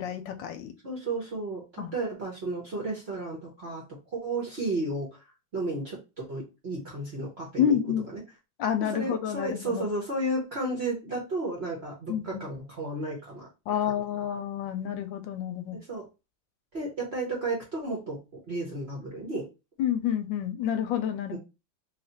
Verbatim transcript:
来高い。そうそうそう。例えば、その、そう、レストランとか、あとコーヒーを飲みにちょっといい感じのカフェに行くとかね。あ、なるほど、なるほど。そうそうそう、そういう感じだと、なんか物価感が変わんないかな。ああ、なるほど、なるほど。そう。で、屋台とか行くともっとリーズナブルに。うん、うん、うん。なるほど、なるほど。